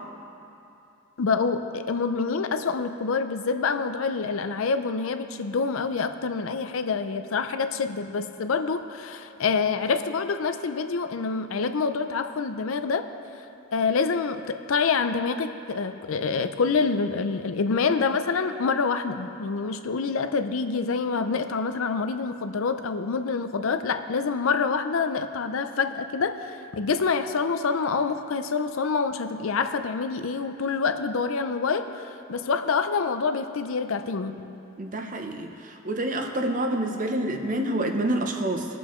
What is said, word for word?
بقوا مدمنين أسوأ من الكبار، بالذات بقى موضوع ال- الألعاب، وإن هي بتشدهم قوي أكتر من أي حاجة. هي بصراحة حاجة تشدك، بس برضو آه عرفت برضو في نفس الفيديو إن علاج موضوع تعفن الدماغ ده آه لازم تقطعي عن دماغك آه آه، كل ال- ال- الإدمان ده مثلا مرة واحدة. يعني مش تقولي لا تدريجي زي ما بنقطع مثلا عن مريض المخدرات أو مدمن المخدرات، لا لازم مرة واحدة نقطع ده فجأة كده. الجسم هيحصل له صدمة أو مخك هيحصل له صدمة، ومش هتبقي عارفة تعملي ايه، وطول الوقت بتدوري على الموبايل. بس واحدة واحدة الموضوع بيبتدي يرجع تاني. ده حقيقي. وتاني اخطر نوع بالنسبه لي للادمان هو ادمان الاشخاص.